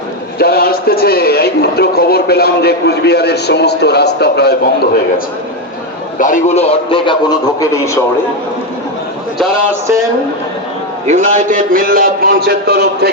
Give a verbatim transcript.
যারা আসতেছে, এই মাত্র খবর পেলাম যে কুচবিহারের সমস্ত রাস্তা প্রায় বন্ধ হয়ে গেছে, গাড়িগুলো অর্ধেক এখনো ঢোকেনি শহরে। যারা আসছেন ইউনাইটেড মিল্লাত মঞ্চের তরফ থেকে